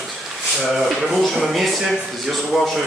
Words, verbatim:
Прибувши на місці, з'ясувавши